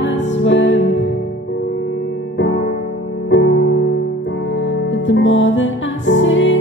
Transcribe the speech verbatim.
I swear that the more that I see